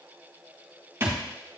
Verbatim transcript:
(no speech)